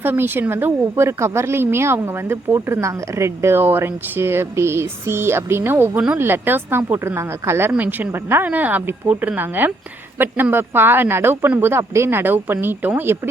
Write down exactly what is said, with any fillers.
Information வந்து ஒவ்வொரு கவர்லேயுமே அவங்க வந்து போட்டிருந்தாங்க. ரெட்டு, ஆரஞ்சு, அப்படி சி அப்படின்னு ஒவ்வொன்றும் லெட்டர்ஸ் தான் போட்டிருந்தாங்க. கலர் மென்ஷன் பண்ணால் ஆனால் அப்படி போட்டிருந்தாங்க. பட் நம்ம பா நடவு பண்ணும்போது அப்படியே நடவு பண்ணிட்டோம். எப்படி